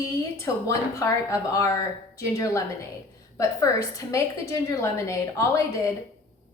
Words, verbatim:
to one part of our ginger lemonade. But first, to make the ginger lemonade, all I did